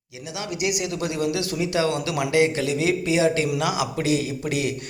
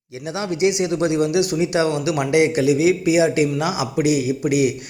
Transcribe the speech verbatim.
என்னதான் விஜய் சேதுபதி வந்து சுனிதாவை வந்து மண்டையை கழுவி பிஆர் டீம்னா அப்படி இப்படி